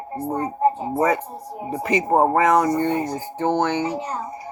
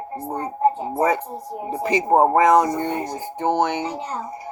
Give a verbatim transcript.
what the people around you was doing.